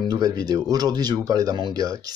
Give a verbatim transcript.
Une nouvelle vidéo. Aujourd'hui, je vais vous parler d'un manga qui